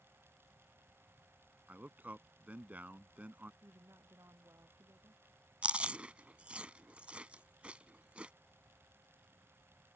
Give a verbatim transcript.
I looked up, then down, then on. You did not get on well together.